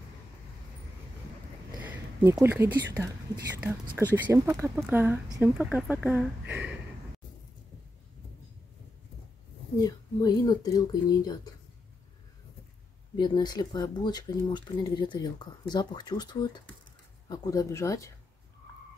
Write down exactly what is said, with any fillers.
Николька, иди сюда, иди сюда. Скажи всем пока-пока. Всем пока-пока. Не, мои над тарелкой не едят. Бедная слепая булочка не может понять, где тарелка. Запах чувствует, а куда бежать?